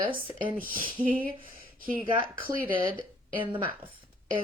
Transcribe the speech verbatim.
this, and he he got cleated in the mouth.